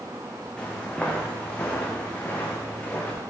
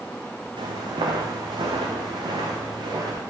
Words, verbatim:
(no speech)